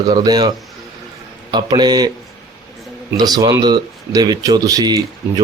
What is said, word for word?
ਕਰਦੇ ਹਾਂ। ਆਪਣੇ ਦਸਵੰਧ ਦੇ ਵਿੱਚੋਂ ਤੁਸੀਂ ਜੋ